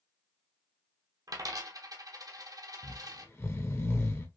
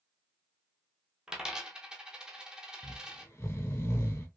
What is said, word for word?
(no speech)